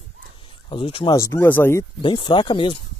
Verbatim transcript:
As últimas duas aí, bem fraca mesmo.